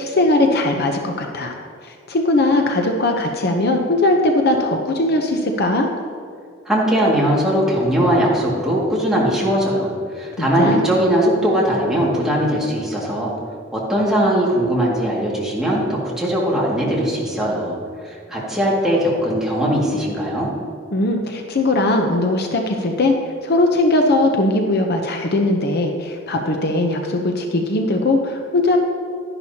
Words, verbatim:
실생활에 잘 맞을 것 같아. 친구나 가족과 같이 하면 혼자 할 때보다 더 꾸준히 할 수 있을까? 함께하면 서로 격려와 약속으로 꾸준함이 쉬워져요. 다만 진짜? 일정이나 속도가 다르면 부담이 될 수 있어서 어떤 상황이 궁금한지 알려주시면 더 구체적으로 안내드릴 수 있어요. 같이 할 때 겪은 경험이 있으신가요? 음, 친구랑 운동을 시작했을 때 서로 챙겨서 동기부여가 잘 됐는데 바쁠 땐 약속을 지키기 힘들고 혼자